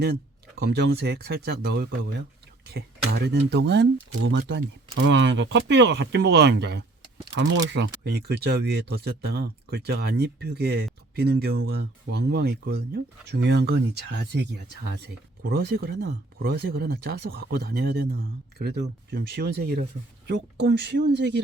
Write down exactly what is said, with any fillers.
는 검정색 살짝 넣을 거고요. 이렇게 마르는 동안 고구마 또 한 입. 아, 이거 커피가 같이 먹어야 하는데 다 먹었어. 괜히 글자 위에 덧었다가 글자가 안 이쁘게 덮이는 경우가 왕왕 있거든요. 중요한 건 이 자색이야, 자색. 보라색을 하나 보라색을 하나 짜서 갖고 다녀야 되나. 그래도 좀 쉬운 색이라서 조금 쉬운 색이라